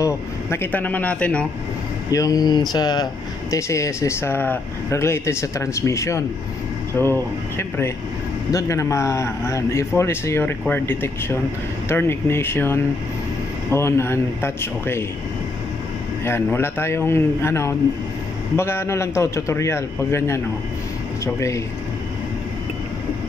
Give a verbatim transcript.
So, nakita naman natin, no, yung sa T C S is uh, related sa transmission. So, siyempre, doon ka na ma uh, if all is your required detection, turn ignition on and touch okay. Yan, wala tayong ano, baga ano lang to, tutorial pag ganyan, no. It's okay.